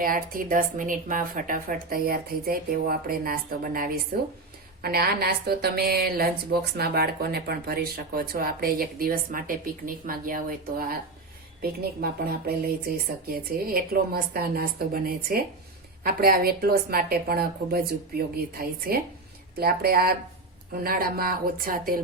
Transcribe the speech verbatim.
આઠ થી દસ મિનિટમાં ફટાફટ તૈયાર થઈ જાય તેવો આપણે નાસ્તો બનાવીશું અને આ નાસ્તો તમે લંચ બોક્સમાં બાળકોને પણ ભરી શકો છો. આપણે એક દિવસ માટે પિકનિકમાં ગયા હોય તો આ પિકનિકમાં પણ આપણે લઈ જઈ શકીએ છીએ. એટલો મસ્ત આ નાસ્તો બને છે. આપણે આ વેટ લોસ માટે પણ ખૂબ જ ઉપયોગી થાય છે. એટલે આપણે આ ઉનાળામાં ઓછા તેલ